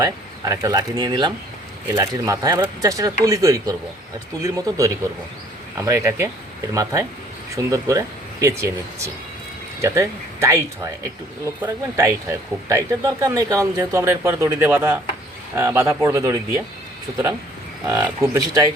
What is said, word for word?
আর একটা লাঠি নিয়ে নিলাম। এই লাঠির মাথায় আমরা জাস্ট একটা তুলি তৈরি করব, একটা তুলির মতো তৈরি করব। আমরা এটাকে এর মাথায় সুন্দর করে পেঁচিয়ে নিচ্ছি যাতে টাইট হয়। একটু লক্ষ্য রাখবেন টাইট হয়, খুব টাইটের দরকার নেই, কারণ যেহেতু আমরা এরপরে দড়ি দিয়ে বাঁধা বাঁধা পড়বে দড়ি দিয়ে, সুতরাং খুব বেশি টাইট